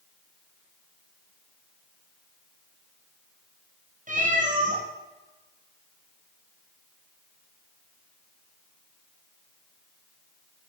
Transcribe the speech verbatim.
(no speech)